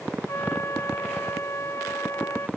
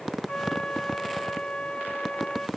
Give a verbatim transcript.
(no speech)